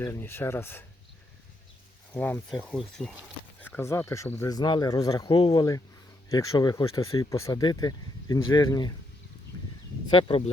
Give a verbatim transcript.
Ще раз вам це хочу сказати, щоб ви знали, розраховували, якщо ви хочете собі посадити інжирні, це проблема.